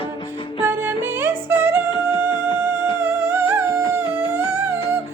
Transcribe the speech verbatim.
పరమేశ్వర